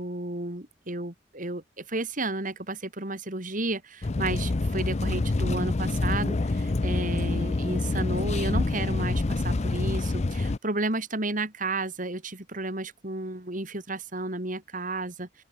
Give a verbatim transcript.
eu eu foi esse ano, né, que eu passei por uma cirurgia, mas foi decorrente do ano passado, eh, e sanou e eu não quero mais passar por isso. Problemas também na casa, eu tive problemas com infiltração na minha casa.